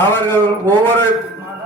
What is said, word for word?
அவர்கள் ஒவ்வொரு